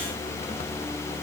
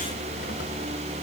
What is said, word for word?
(no speech)